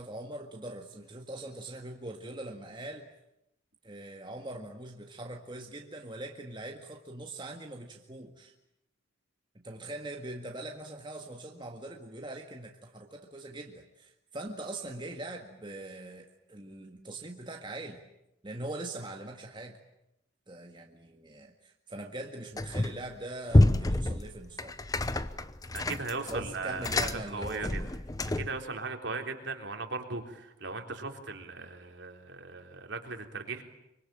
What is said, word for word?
عمر تدرس. انت شفت اصلا تصريح بيب جوارديولا لما قال آه، عمر مرموش بيتحرك كويس جدا ولكن لعيبه خط النص عندي ما بتشوفوش. انت متخيل ان ب- انت بقالك مثلا خمس ماتشات مع مدرب وبيقول عليك انك تحركاتك كويسه جدا، فانت اصلا جاي لاعب آه، التصنيف بتاعك عالي لان هو لسه ما علمكش حاجه. ده يعني آه، فانا بجد مش متخيل اللاعب ده ممكن يوصل ليه في المستقبل. اكيد هيوصل بس كمل لحاجه يعني اللي قويه هو فيه. جدا، اكيد هيوصل لحاجه قويه جدا. وانا برضو لو انت شفت ال- آه، ركله الترجيح